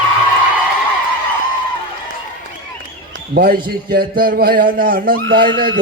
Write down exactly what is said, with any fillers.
ભાઈ શ્રી ચેતરભાઈ અને આનંદભાઈ ને